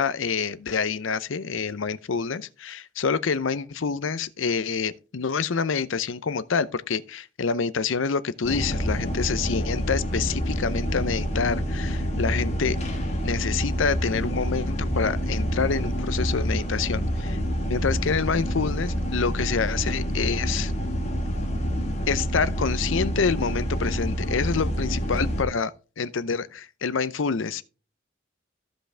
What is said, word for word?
eh, de ahí nace eh, el mindfulness, solo que el mindfulness eh, no es una meditación como tal, porque en la meditación es lo que tú dices, la gente se sienta específicamente a meditar, la gente necesita de tener un momento para entrar en un proceso de meditación, mientras que en el mindfulness lo que se hace es estar consciente del momento presente. Eso es lo principal para entender el mindfulness.